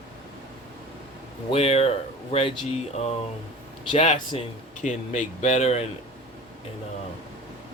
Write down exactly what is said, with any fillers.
where Reggie um, Jackson can make better and and uh,